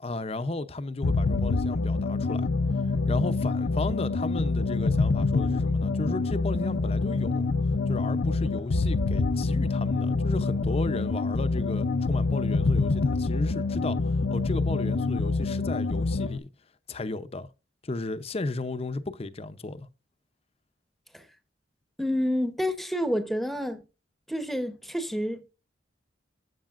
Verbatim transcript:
啊，然后他们就会把这种暴力倾向表达出来。然后反方的他们的这个想法说的是什么呢？就是说这些暴力倾向本来就有，就是而不是游戏给给予他们的。就是很多人玩了这个充满暴力元素的游戏，他其实是知道哦，这个暴力元素的游戏是在游戏里才有的，就是现实生活中是不可以这样做的。嗯，但是我觉得就是确实